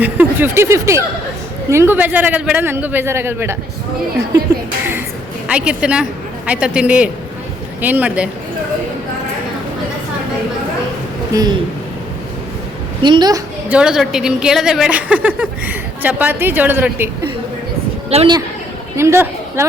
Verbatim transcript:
Fifty fifty ನಿನಗೂ ಬೇಜಾರಾಗೋದು ಬೇಡ, ನನಗೂ ಬೇಜಾರಾಗೋದು ಬೇಡ. ಆಯ್ಕಿರ್ತೀನ ಆಯ್ತಾ ತಿಂಡಿ? ಏನು ಮಾಡಿದೆ? ಹ್ಞೂ ನಿಮ್ಮದು ಜೋಳದ ರೊಟ್ಟಿ. ನಿಮ್ಗೆ ಕೇಳೋದೇ ಬೇಡ. ಚಪಾತಿ ಜೋಳದ ರೊಟ್ಟಿ. ಲವಣ್ಯ ನಿಮ್ಮದು? ಲವಣ್ಯ